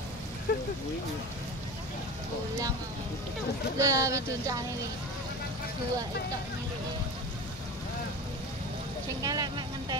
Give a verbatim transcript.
Pulang gawe tuncane iki. Dua itok nyirike. Sing elek mek ngenteni